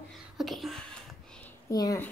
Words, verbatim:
Oke. Okay. Ya.